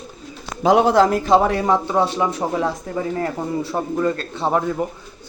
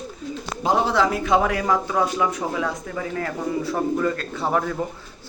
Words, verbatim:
ভালো কথা, আমি খাবারে মাত্র আসলাম, সকালে আসতে পারি না, এখন সবগুলো খাবার দেবো।